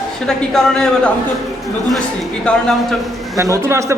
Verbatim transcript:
সেটা কি কারণে আমি তো নতুন এসেছি, কি কারণে আমি নতুন আসতে